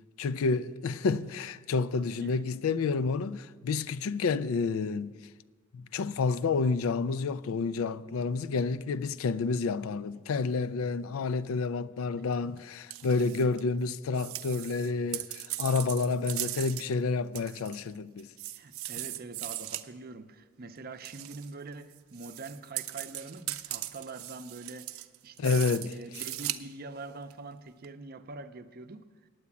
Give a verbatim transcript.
Çünkü çok da düşünmek istemiyorum onu. Biz küçükken e, çok fazla oyuncağımız yoktu. Oyuncaklarımızı genellikle biz kendimiz yapardık. Tellerden, alet edevatlardan, böyle gördüğümüz traktörleri, arabalara benzeterek bir şeyler yapmaya çalışırdık biz. Evet evet abi hatırlıyorum. Mesela şimdinin böyle modern kaykaylarını biz tahtalardan böyle işte Evet. e, demir bilyalardan falan tekerini yaparak yapıyorduk.